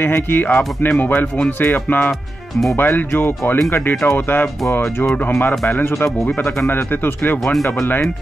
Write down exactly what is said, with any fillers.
हैं कि आप अपने मोबाइल फ़ोन से अपना मोबाइल जो कॉलिंग का डेटा होता है, जो हमारा बैलेंस होता है वो भी पता करना चाहते हैं, तो उसके लिए वन डबल नाइन